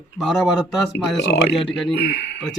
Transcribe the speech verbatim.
बारा बारा तास माझ्यासोबत या ठिकाणी